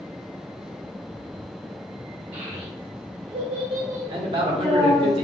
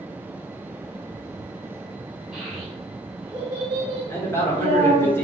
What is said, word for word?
At about one hundred fifty